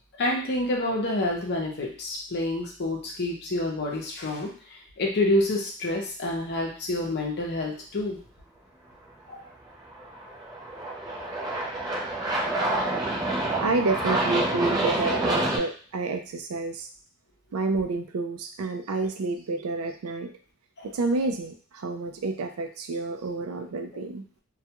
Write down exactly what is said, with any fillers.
And think about the health benefits. Playing sports keeps your body strong, it reduces stress and helps your mental health too. I definitely feel better after I exercise. My mood improves and I sleep better at night. It's amazing how much it affects your overall well being.